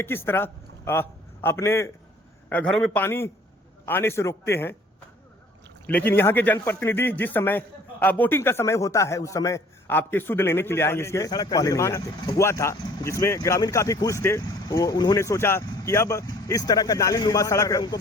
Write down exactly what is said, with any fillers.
किस तरह आ, अपने घरों में पानी आने से रोकते हैं, लेकिन यहाँ के जनप्रतिनिधि जिस समय वोटिंग का समय होता है उस समय आपके सुध लेने के लिए आएंगे। इसके सड़क का निर्माण हुआ था जिसमें ग्रामीण काफी खुश थे। वो उन्होंने सोचा कि अब इस तरह का नाली नुमा सड़क